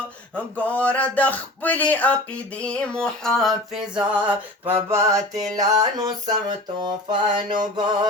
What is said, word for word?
ګوره د خپلې عقیدې محافظه په باطلانو سم طوفان ګوره